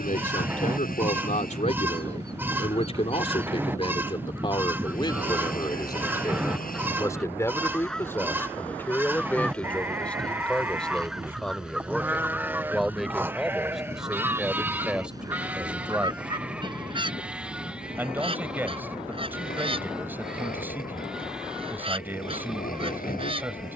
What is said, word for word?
makes some ten or twelve knots regularly, and which can also take advantage of the power of the wind whenever it is in a gale, must inevitably possess a material advantage over the steam cargo slave in the economy of working, while making almost the same average passenger as a driver. And Dante guessed that the two gravedigger's had come to seek him. This idea received with indeed certainty.